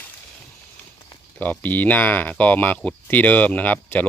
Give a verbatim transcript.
ก็ปีหน้าก็มาขุดที่เดิมนะครับจะ